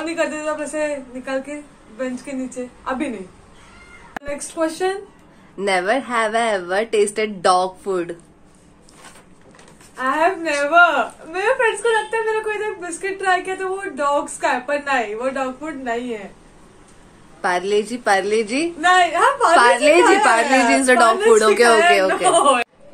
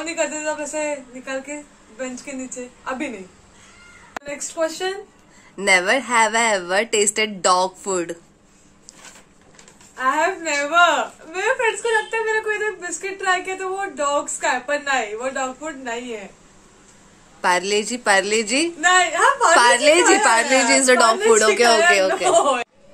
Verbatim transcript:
नहीं करते थे आप ऐसे निकाल के बेंच के नीचे? अभी नहीं। Next question, never have I ever tested dog food. I have never. मेरे फ्रेंड्स को लगता है मेरे को इधर बिस्किट ट्राई किया तो वो डॉग्स का है, पर नहीं, वो डॉग फूड नहीं है। पार्ले जी, पार्ले जी नहीं, हाँ पार्ले जी, पार्ले जी is a dog food. Okay okay okay.